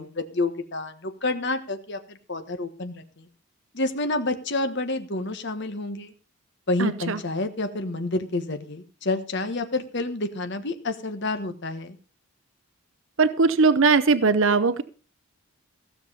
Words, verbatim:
प्रतियोगिता, नुक्कड़ नाटक या फिर पौधारोपण रखें, जिसमें ना बच्चे और बड़े दोनों शामिल होंगे। वहीं अच्छा। पंचायत या फिर मंदिर के ज़रिए चर्चा या फिर फ़िल्म दिखाना भी असरदार होता है। पर कुछ लोग ना ऐसे बदलावों के